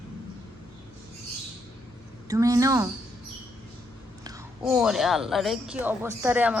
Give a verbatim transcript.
তুমি নো ওরে আল্লাহ রে কি অবস্থা রে আমার